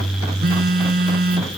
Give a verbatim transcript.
(no speech)